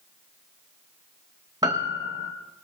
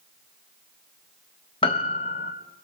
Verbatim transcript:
(no speech)